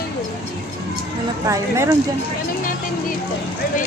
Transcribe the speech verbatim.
Ano tayo? Meron dyan. Anong natin dito?